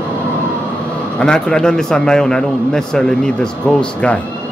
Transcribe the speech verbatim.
And I could have done this on my own. I don't necessarily need this ghost guy.